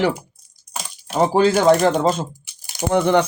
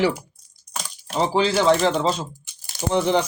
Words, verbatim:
আমার কলিজা ভাই ব্রাদার বসো, তোমাদের জন্য